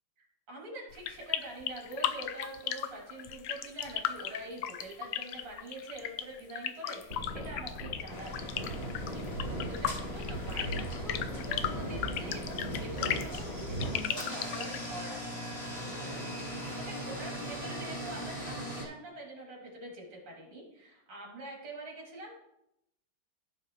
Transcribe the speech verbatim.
আমি না ঠিক সেটা জানি না গো, যে ওটা কোনো প্রাচীন দুর্গ কিনা নাকি ওরা এই হোটেলটার জন্য বানিয়েছে এর উপরে ডিজাইন করে, এটা আমার ঠিক জানা নেই। হোটেলের সময় তো বাইরের সময় ভিতরে তো দেখছি এবং ভেতরে তো সুন্দর নর্মালি ঘর আছে। তবে ওটার ভেতরে যেহেতু আমরা থাকছিলাম না তাই জন্য ওটার ভেতরে যেতে পারিনি। আমরা একেবারে গেছিলাম